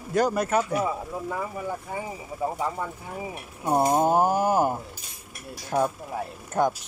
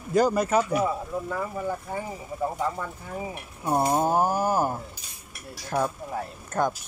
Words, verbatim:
เยอะไหมครับก็รดน้ำวันละครั้งสองสามวันครั้งอ๋อครับเท่าไหร่ครับ